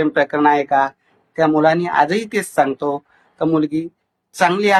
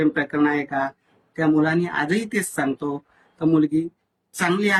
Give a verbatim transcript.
प्रकरण आहे का, त्या मुलाने आजही तेच सांगतो का मुलगी चांगली आहे.